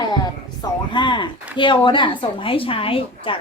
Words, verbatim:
แปดสองห้า ที โอ น่ะส่งให้ใช้จาก